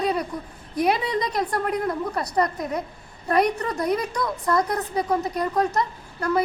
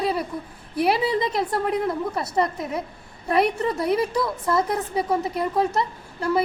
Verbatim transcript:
ಇರಬೇಕು. ಏನು ಇಲ್ಲದೆ ಕೆಲಸ ಮಾಡಿದ್ರೆ ನಮಗೂ ಕಷ್ಟ ಆಗ್ತಾಯಿದೆ. ರೈತರು ದಯವಿಟ್ಟು ಸಹಕರಿಸಬೇಕು ಅಂತ ಕೇಳ್ಕೊಳ್ತಾ ನಮ್ಮ